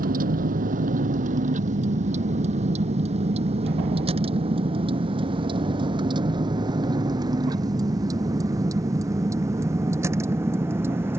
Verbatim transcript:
(no speech)